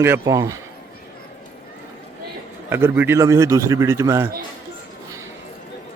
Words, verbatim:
ਆਪਾਂ ਅਗਰ ਵੀਡੀਓ ਲੰਬੀ ਹੋਈ ਦੂਸਰੀ ਵੀਡੀਓ 'ਚ ਮੈਂ